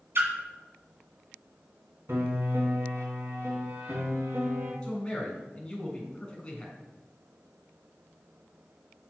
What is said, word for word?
So marry, and you will be perfectly happy.